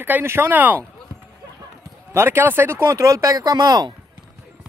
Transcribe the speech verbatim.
cair no chão não. Na hora que ela sair do controle, pega com a mão.